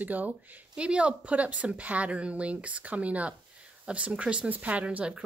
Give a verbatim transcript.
ago. Maybe I'll put up some pattern links coming up of some Christmas patterns I've created.